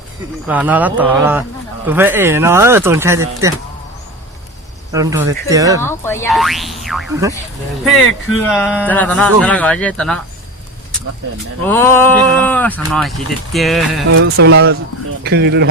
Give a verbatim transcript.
và nó đã tỏ là tôi phải ể nó tồn khai tiền tồn thổ tiền thếคือจะlà tao nóจะlà gọi gì tao nó ô sao nói chỉ tiền ส่งเราคือ